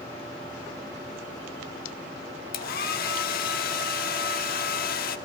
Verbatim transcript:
(no speech)